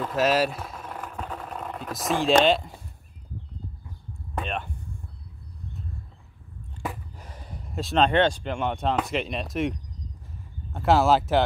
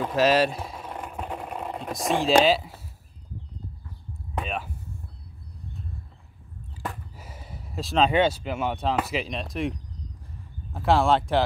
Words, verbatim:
pad. You can see that. Yeah. This night here I spent a lot of time skating that too. I kind of liked how